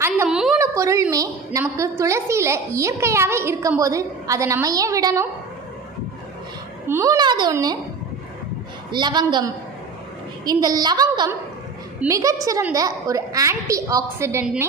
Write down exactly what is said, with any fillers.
அந்த மூணு பொருளுமே நமக்கு துளசியில் இயற்கையாகவே இருக்கும்போது அதை நம்ம ஏன் விடணும்? மூணாவது ஒன்று லவங்கம். இந்த லவங்கம் மிகச்சிறந்த ஒரு ஆன்டி ஆக்சிடென்ட்னே